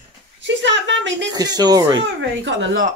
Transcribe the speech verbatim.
She's like Mummy, Ninja Kasori. Kasori. You've got a lot.